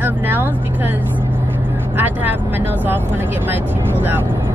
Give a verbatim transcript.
of nails because I have to have my nails off when I get my teeth pulled out.